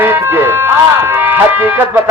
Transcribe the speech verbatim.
हकीकत बता